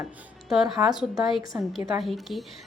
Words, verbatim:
तर हा सुद्धा एक संकेत आहे की